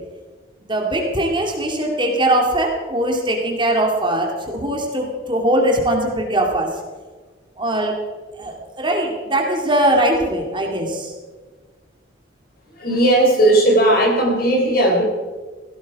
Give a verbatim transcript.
The big thing is we should take care of him who is taking care of us, who is to, to hold responsibility of us. Uh, right, that is the right way, I guess. Yes, Shiva, I completely agree.